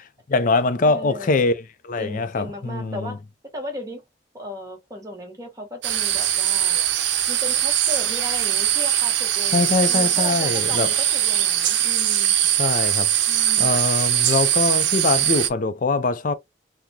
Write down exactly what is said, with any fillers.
อย่างน้อยมันเก็โอเคอออะไรอย่างเงี้ยคจริงจริงรับอืมากๆแต่ว่าเฮ้ยแต่ว่าเดี๋ยวนี้เอ่อขนส่งในกรุงเทพเขาก็จะมีแบบว่ามีเป็นแพ็กเกจมีอะไรอย่างงี้ที่ราคาถูกลงใช่อืมถ้าเราใช้ประๆๆแบบ จำมันก็ถูกลงนะอืมใช่ครับอืเอ่อมแล้วก็ที่บาสอยู่คอนโดเพราะว่าบาสชอบ